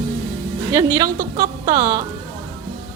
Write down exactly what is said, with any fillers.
야, 니랑 똑같다.